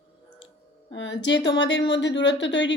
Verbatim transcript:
যে তোমাদের মধ্যে দূরত্ব তৈরি